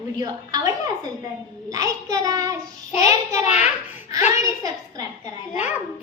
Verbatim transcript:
video आवडला असेल तर लाईक करा, शेअर करा आणि सबस्क्राइब करायला